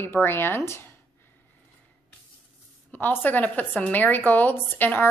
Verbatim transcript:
brand. I'm also going to put some marigolds in our